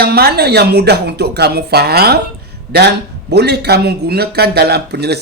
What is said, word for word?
yang mana yang mudah untuk kamu faham dan boleh kamu gunakan dalam penyelesaian